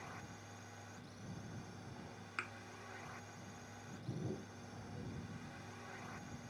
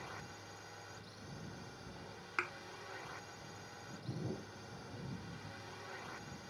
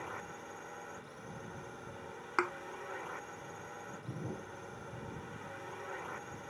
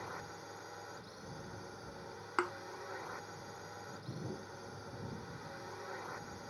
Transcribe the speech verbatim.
(no speech)